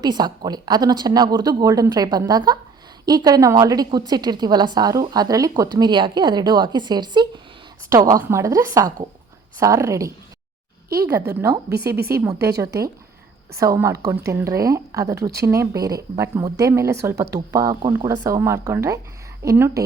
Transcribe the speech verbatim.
Piece ಹಾಕ್ಕೊಳ್ಳಿ. ಅದನ್ನು ಚೆನ್ನಾಗಿ ಹುರಿದು ಗೋಲ್ಡನ್ ಫ್ರೈ ಬಂದಾಗ ಈ ಕಡೆ ನಾವು ಆಲ್ರೆಡಿ ಕುದಿಸಿಟ್ಟಿರ್ತೀವಲ್ಲ ಸಾರು, ಅದರಲ್ಲಿ ಕೊತ್ತಂಬರಿ ಹಾಕಿ ಅದೆರಡು ಹಾಕಿ ಸೇರಿಸಿ ಸ್ಟವ್ ಆಫ್ ಮಾಡಿದ್ರೆ ಸಾಕು, ಸಾರು ರೆಡಿ. ಈಗ ಅದನ್ನು ಬಿಸಿ ಬಿಸಿ ಮುದ್ದೆ ಜೊತೆ ಸರ್ವ್ ಮಾಡ್ಕೊಂಡು ತಿಂದರೆ ಅದರ ರುಚಿನೇ ಬೇರೆ. ಬಟ್ ಮುದ್ದೆ ಮೇಲೆ ಸ್ವಲ್ಪ ತುಪ್ಪ ಹಾಕ್ಕೊಂಡು ಕೂಡ ಸರ್ವ್ ಮಾಡಿಕೊಂಡ್ರೆ ಇನ್ನೂ ಟೇ